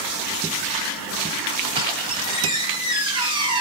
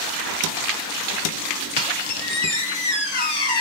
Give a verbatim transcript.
(no speech)